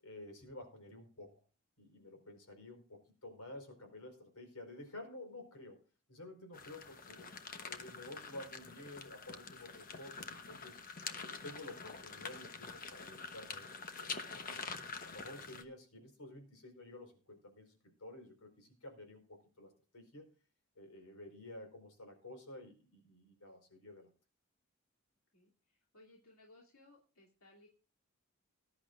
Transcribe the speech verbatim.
eh, sí me bajonearía un poco y, y me lo pensaría un poquito más o cambiar la estrategia. De dejarlo, no creo. Sinceramente no creo porque el negocio va muy bien, aparte tengo mejor, entonces tengo la oportunidad de lo mejor sería, si en estos dos mil veintiséis no llego a los cincuenta mil suscriptores, yo creo que sí cambiaría un poquito la estrategia, eh, eh, vería cómo está la cosa y, y, y nada, seguiría adelante. Okay. Oye, ¿tu negocio está li